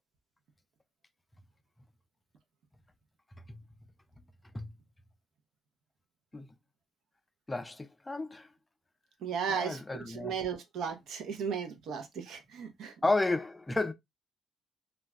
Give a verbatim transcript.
Plastic plant? Yeah, I, it's I don't it's know. made of plat. It's made of plastic. Oh, you-